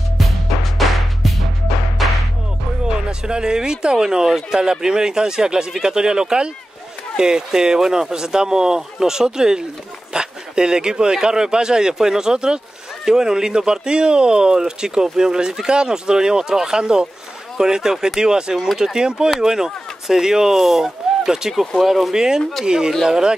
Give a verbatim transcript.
Juegos Nacionales Evita, bueno, está la primera instancia clasificatoria local. Este, bueno, nos presentamos nosotros, el, el equipo de Carro de Paya y después nosotros. Y bueno, un lindo partido, los chicos pudieron clasificar, nosotros veníamos trabajando con este objetivo hace mucho tiempo y bueno, se dio, los chicos jugaron bien y la verdad